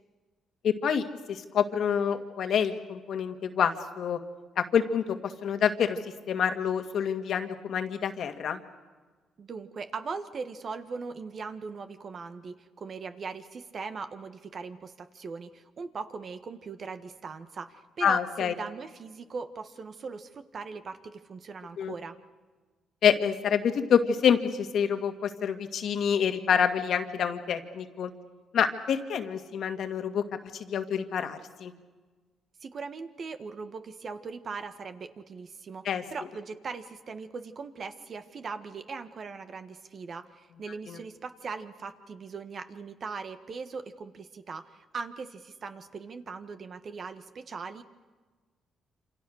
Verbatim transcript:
E poi se scoprono qual è il componente guasto, a quel punto possono davvero sistemarlo solo inviando comandi da terra? Dunque, a volte risolvono inviando nuovi comandi, come riavviare il sistema o modificare impostazioni, un po' come i computer a distanza, Ah, però se il okay. danno è fisico possono solo sfruttare le parti che funzionano Mh. ancora. Eh, ehm, sarebbe tutto più semplice se i robot fossero vicini e riparabili anche da un tecnico. Ma perché non si mandano robot capaci di autoripararsi? Sicuramente un robot che si autoripara sarebbe utilissimo, Eh però sì, progettare sistemi così complessi e affidabili è ancora una grande sfida. Nelle immagino. missioni spaziali infatti bisogna limitare peso e complessità, anche se si stanno sperimentando dei materiali speciali